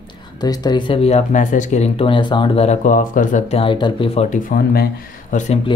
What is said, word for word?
तो इस तरीके से भी आप मैसेज की रिंगटोन या साउंड वगैरह को ऑफ़ कर सकते हैं आईटेल पी फोर्टी फ़ोन में और सिंपली